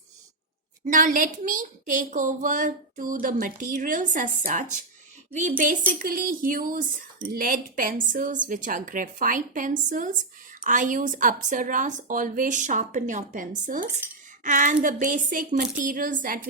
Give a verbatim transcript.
Now let me take over to the materials as such. We basically use lead pencils, which are graphite pencils. I use Apsaras, always sharpen your pencils. And the basic materials that we